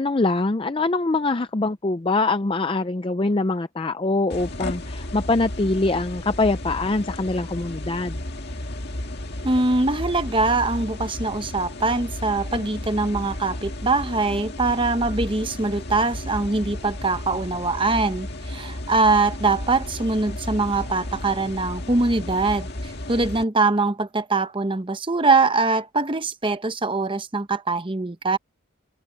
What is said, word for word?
Tanong lang, ano-anong mga hakbang po ba ang maaaring gawin ng mga tao upang mapanatili ang kapayapaan sa kanilang komunidad? Hmm, mahalaga ang bukas na usapan sa pagitan ng mga kapitbahay para mabilis malutas ang hindi pagkakaunawaan. At dapat sumunod sa mga patakaran ng komunidad tulad ng tamang pagtatapon ng basura at pagrespeto sa oras ng katahimikan.